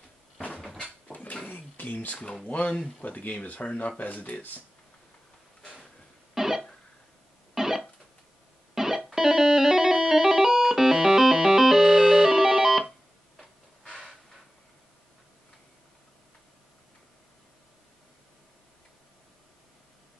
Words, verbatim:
Okay, game skill one, but the game is hard enough as it is.